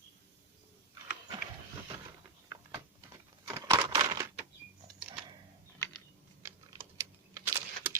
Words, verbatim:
(no speech)